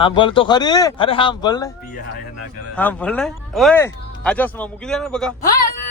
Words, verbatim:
સાંભળ તો ખરી. અરે સાંભળ ને, સાંભળ ને. ઓય આ ચશ્મા મૂકી દે ને બગા.